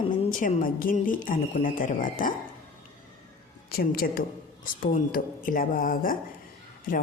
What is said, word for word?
మంచిగా మగ్గింది అనుకున్న తర్వాత చెంచాతో స్పూన్తో ఇలా బాగా